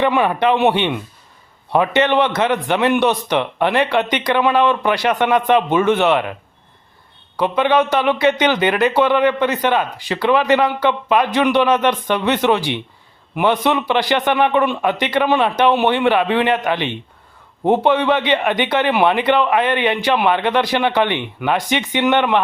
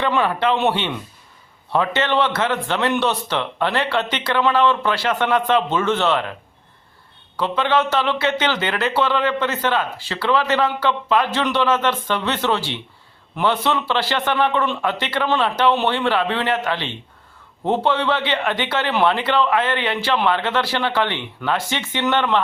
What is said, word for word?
अतिक्रमण हटाव मोहीम, हॉटेल व घर जमीनदोस्त, अनेक अतिक्रमणावर प्रशासनाचा बुलडोझर। कोपरगाव तालुक्यातील देर्डेकोरारे परिसरात शुक्रवार दिनांक पाच जून दोन हजार सव्वीस रोजी महसूल प्रशासनाकडून अतिक्रमण हटाव मोहीम राबविण्यात आली। उपविभागीय अधिकारी माणिकराव आयर यांच्या मार्गदर्शनाखाली नाशिक सिन्नर